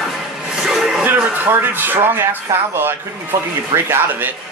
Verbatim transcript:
Did a retarded strong ass combo. I couldn't fucking break out of it.